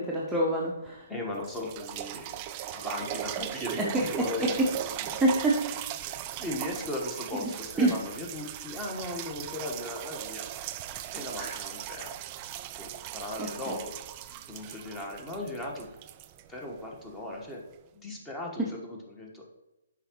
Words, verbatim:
te la trovano. Eh, ma non sono così avanti da capire. Quindi esco da questo posto, se ne vanno via tutti. Ah no, io devo ancora girare via. E la macchina non c'era. Sarà alle dopo, ho cominciato a girare. Ma ho girato per un quarto d'ora, cioè disperato a un certo punto, perché ho detto